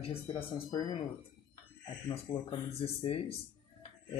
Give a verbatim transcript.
respirações por minuto. Aqui nós colocamos dezesseis.